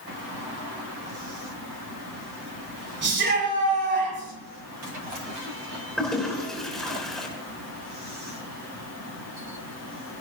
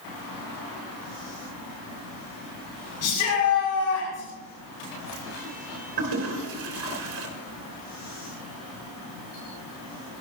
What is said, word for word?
Shit!